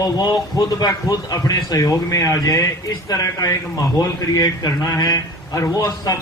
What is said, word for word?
वो खुद ब खुद अपने सहयोग में आ जाए। इस तरह का एक माहौल क्रिएट करना है और वो सब